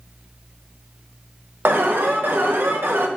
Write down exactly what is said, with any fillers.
(no speech)